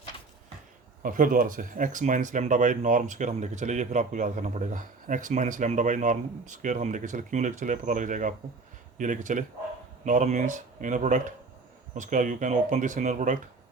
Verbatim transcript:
और फिर दोबारा से x minus lambda by norm square हम लेके चले, ये फिर आपको याद करना पड़ेगा। x minus lambda by norm square हम लेके चले, क्यों लेके चले पता लग जाएगा आपको। ये लेके चले नॉर्म मीन्स इनर प्रोडक्ट, उसके बाद you can open this inner product